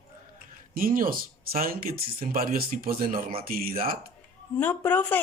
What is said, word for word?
Niños, ¿saben que existen varios tipos de normatividad? No, profe.